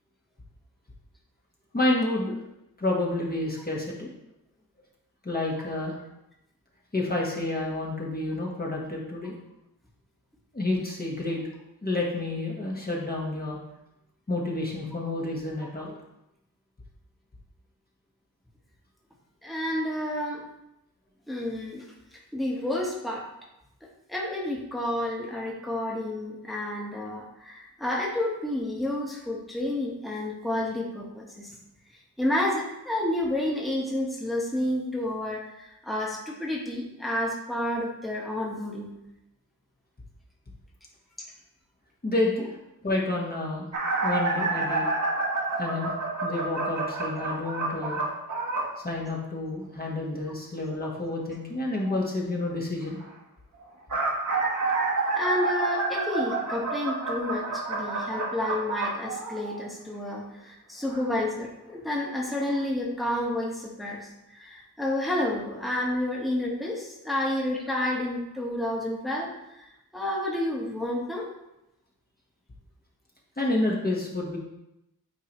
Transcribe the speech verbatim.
Mine would probably be scarcity. Like uh, if I say I want to be, you know, productive today, he'd say, "Great, let me uh, shut down your motivation for no reason at all." And uh, mm, the worst part, every recall, a recording, and uh, uh, it would be used for training and quality purposes. Imagine uh, new brain agents listening to our uh, stupidity as part of their onboarding. They quite on uh, one day a day. I mean, they walk out saying, "I don't uh, sign up to handle this level of overthinking and impulsive, you know, decision." And uh, if we complain too much, the helpline might escalate us to a supervisor. Then uh, suddenly a calm voice appears. Uh, hello, I'm your inner peace. I retired in two thousand twelve. Uh, what do you want now? And inner peace would be